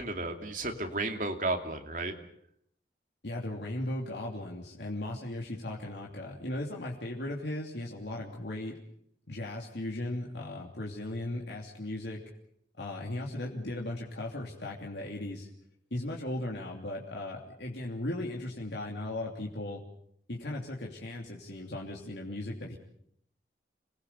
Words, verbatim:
into the you said the Rainbow Goblin, right? Yeah, the Rainbow Goblins and Masayoshi Takanaka. You know, it's not my favorite of his. He has a lot of great jazz fusion, uh, Brazilian-esque music, uh, and he also did, did a bunch of covers back in the eighties. He's much older now, but uh, again, really interesting guy. Not a lot of people. He kind of took a chance, it seems, on just you know music that he